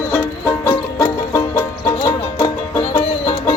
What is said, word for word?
(no speech)